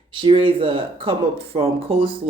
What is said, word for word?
She raised a come up from coleslaw